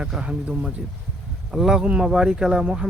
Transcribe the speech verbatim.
হামিদুম মাজিদ। আল্লাহুম্মা বারিক আলা মুহাম্মাদ।